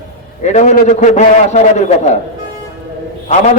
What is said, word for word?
এটা হলো যে খুব বড় আশাবাদের কথা। আমাদের